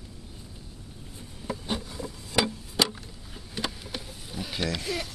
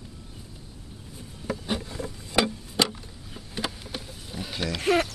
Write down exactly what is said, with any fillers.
Okay.